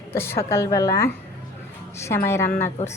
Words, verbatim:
তো সকালবেলা সেমাই রান্না করছি।